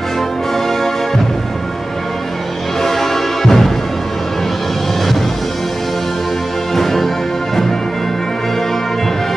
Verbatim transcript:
(no speech)